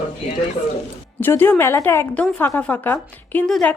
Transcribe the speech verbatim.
যদিও মেলাটা একদম ফাঁকা ফাঁকা, কিন্তু দেখো